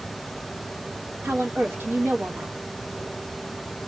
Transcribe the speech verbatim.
How on earth can you know all that?